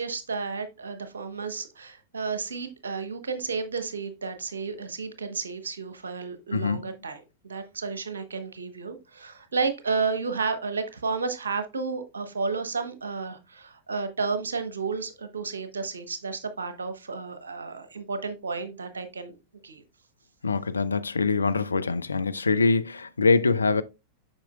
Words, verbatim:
Just that uh, the farmers uh, seed, uh, you can save the seed, that save uh, seed can saves you for a l- Mm-hmm. longer time. That suggestion I can give you. Like uh, you have uh, like farmers have to uh, follow some uh, uh, terms and rules uh, to save the seeds. That's the part of uh, uh, important point that I can give. Okay, that, that's really wonderful, Jansi. And it's really great to have